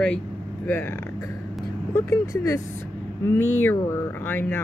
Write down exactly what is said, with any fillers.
Right back. Look into this mirror I'm now